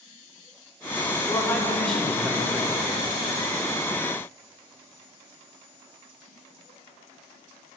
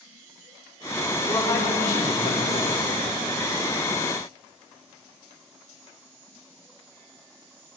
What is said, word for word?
Your high commission is ready.